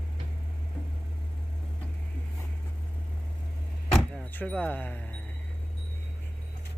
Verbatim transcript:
자, 출발.